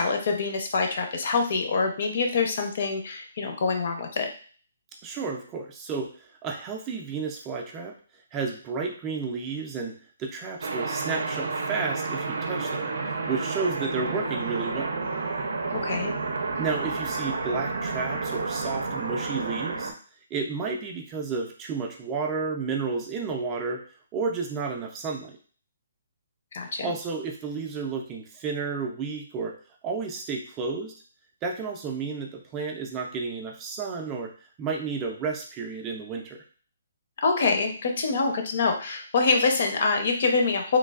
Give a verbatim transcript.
tell if a Venus flytrap is healthy or maybe if there's something, you know, going wrong with it? Sure, of course. So, a healthy Venus flytrap has bright green leaves, and the traps will snap shut fast if you touch them, which shows that they're working really well. Okay. Now, if you see black traps or soft, mushy leaves, it might be because of too much water, minerals in the water, or just not enough sunlight. Gotcha. Also, if the leaves are looking thinner, weak, or always stay closed, that can also mean that the plant is not getting enough sun or might need a rest period in the winter. Okay, good to know. Good to know. Well, hey, listen, uh, you've given me a whole